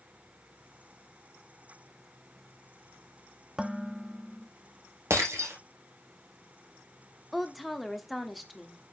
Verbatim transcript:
Old Thaler astonished me.